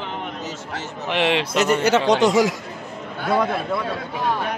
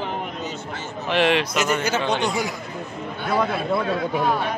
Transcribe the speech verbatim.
এটা কত হল দেওয়া যাবে দেওয়া যাবে কত হল